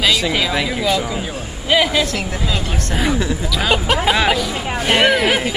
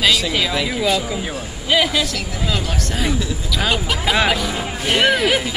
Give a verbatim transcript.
Thank you. Thank You're you welcome. So. You're welcome. Oh my gosh.